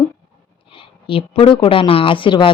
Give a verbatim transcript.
ఎప్పుడు కూడా నా ఆశీర్వాదం